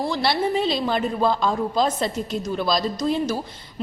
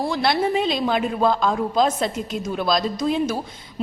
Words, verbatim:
ನನ್ನ ಮೇಲೆ ಮಾಡಿರುವ ಆರೋಪ ಸತ್ಯಕ್ಕೆ ದೂರವಾದದ್ದು ಎಂದು